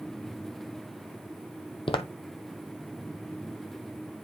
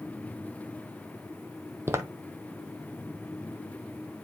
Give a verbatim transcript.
(no speech)